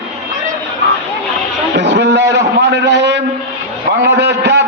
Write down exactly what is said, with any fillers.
বিসমিল্লাহির রহমানির রহিম। বাংলাদেশ